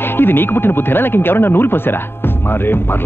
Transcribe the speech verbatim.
ఇది నీకు పుట్టిన బుద్ధినా లేక ఇంకెవరైనా నూరిపోసారా? మరేం